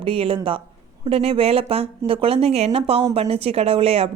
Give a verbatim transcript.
அப்படி எழுந்தா. உடனே வேலப்பன், இந்த குழந்தைங்க என்ன பாவம் பண்ணுச்சு கடவுளே அப்படி